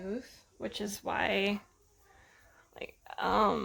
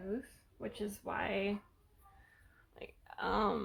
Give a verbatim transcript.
tooth, which is why, like, um,